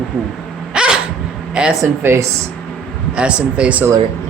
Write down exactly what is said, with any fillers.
Ah! Ass and face. Ass and face alert.